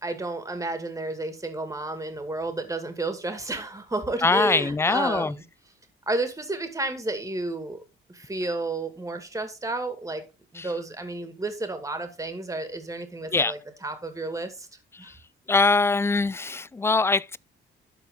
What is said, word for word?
I don't imagine there's a single mom in the world that doesn't feel stressed out. I know. Um, are there specific times that you feel more stressed out? Like those, I mean, you listed a lot of things. Are, is there anything that's at Yeah. like the top of your list? Um, well, I